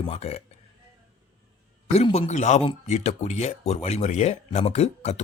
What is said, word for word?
பெரும்பங்கு லாபம் ஈட்டக்கூடிய ஒரு வழிமுறையை நமக்கு கற்றுக்